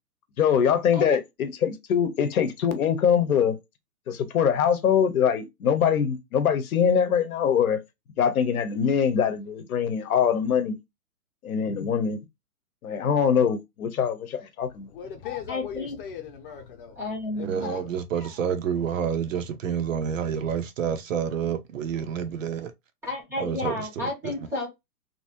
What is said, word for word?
Joe, y'all think that it takes two it takes two incomes to to support a household? Like nobody nobody seeing that right now, or y'all thinking that the men got to just bring in all the money and then the women like I don't know what y'all what y'all talking about. Well, it depends on I where you think stay at in America, though. um Yeah, I was just about to say, I agree with how it just depends on how your lifestyle set up, where you live at, I, I all that type of yeah, stuff. I Yeah. think so.